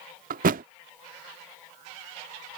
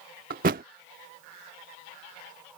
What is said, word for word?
(no speech)